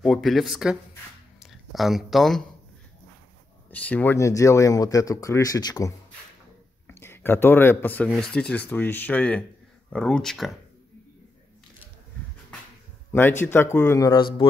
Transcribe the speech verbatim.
Опелевска. Антон. Сегодня делаем вот эту крышечку, которая по совместительству еще и ручка. Найти такую на разбор